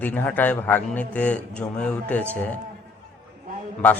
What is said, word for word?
দিনহাটায় ভাগ্নিতে জমে উঠেছে